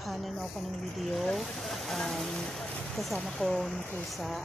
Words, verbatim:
Hanan ako ng video. Um, kasama ko ng pusa.